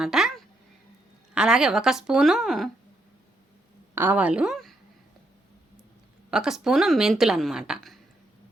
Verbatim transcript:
అన్నమాట. అలాగే ఒక స్పూను ఆవాలు, ఒక స్పూను మెంతులు అన్నమాట.